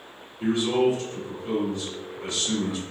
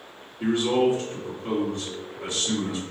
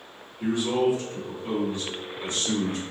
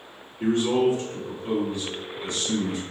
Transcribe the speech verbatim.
He resolved to propose as soon as